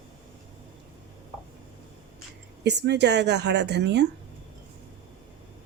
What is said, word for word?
इसमें जाएगा हरा धनिया,